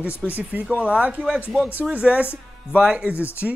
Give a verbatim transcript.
especificam lá que o Xbox Series S vai existir